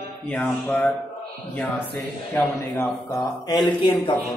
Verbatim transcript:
यहाँ पर यहाँ से क्या बनेगा आपका एल्केन का